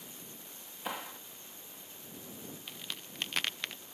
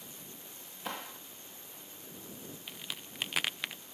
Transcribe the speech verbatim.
(no speech)